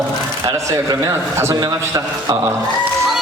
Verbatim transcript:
알았어요. 그러면 다섯 명 합시다. 아, 아.